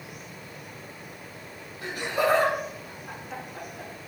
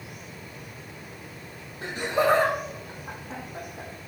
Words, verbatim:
(no speech)